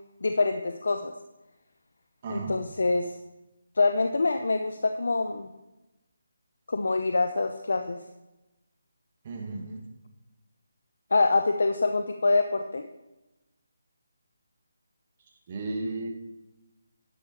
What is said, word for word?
diferentes cosas. Ajá. Entonces, realmente me, me gusta como, como ir a esas clases. Ujú. ¿A, a ti te gusta algún tipo de deporte? Sí,